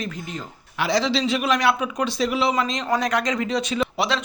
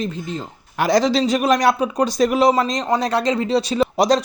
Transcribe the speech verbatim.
Video. আর এতদিন যেগুলো আমি আপলোড করছি এগুলো মানে অনেক আগের ভিডিও ছিল, ওদের